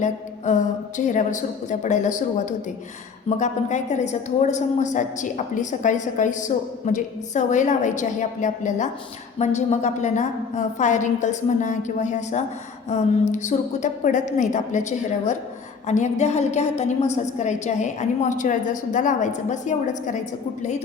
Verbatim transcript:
चेहऱ्यावर सुरकुत्या पडायला सुरुवात होते. मग आपण काय करायचं, थोडंसं मसाजची आपली सकाळी सकाळी सो म्हणजे सवय लावायची आहे आपल्या आपल्याला. म्हणजे मग आपल्याला फायर रिंकल्स म्हणा किंवा हे असं सुरकुत्या पडत नाहीत आपल्या चेहऱ्यावर. आणि अगदी हलक्या हाताने मसाज करायचे आहे आणि मॉइश्चरायझरसुद्धा लावायचं. बस एवढंच करायचं. कुठलंही